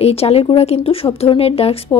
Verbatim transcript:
এই চালের গুঁড়া কিন্তু সব ধরনের ডার্ক স্পট